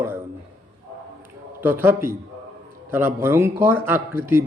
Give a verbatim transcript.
পরায়ণ। তথাপি তারা ভয়ঙ্কর আকৃতি